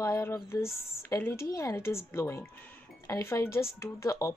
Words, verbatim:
wire of this L E D and it is glowing. And if I just do the opposite